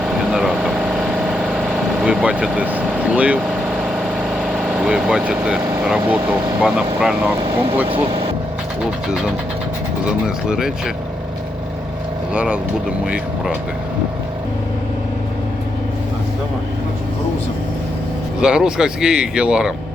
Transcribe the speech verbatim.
генератор. Ви бачите злив, ви бачите роботу банно-прального комплексу. Хлопці занесли речі, зараз будемо їх брати. Загрузка скільки кілограм?